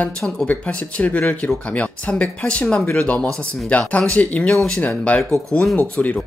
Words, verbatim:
천오백팔십칠 뷰를 기록하며 삼백팔십만 뷰를 넘어섰습니다. 당시 임영웅 씨는 맑고 고운 목소리로